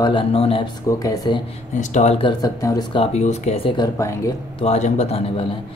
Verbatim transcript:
Unknown apps को कैसे install कर सकते हैं और इसका आप यूज़ कैसे कर पाएंगे, तो आज हम बताने वाले हैं।